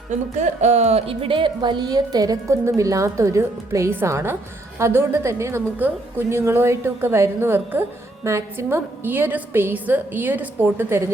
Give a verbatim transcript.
നമുക്ക് ഇവിടെ വലിയ തിരക്കൊന്നുമില്ലാത്തൊരു പ്ലേസാണ്. അതുകൊണ്ട് തന്നെ നമുക്ക് കുഞ്ഞുങ്ങളുമായിട്ടൊക്കെ വരുന്നവർക്ക് മാക്സിമം ഈ ഒരു സ്പേസ് ഈ ഒരു സ്പോട്ട് തിരഞ്ഞെടുക്കുക.